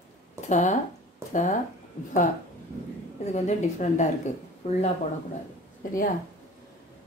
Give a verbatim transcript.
த த ப. இது கொஞ்சம் டிஃப்ரெண்ட்டாக இருக்குது, ஃபுல்லாக போடக்கூடாது. சரியா?